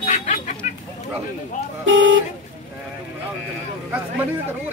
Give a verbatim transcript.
That's money.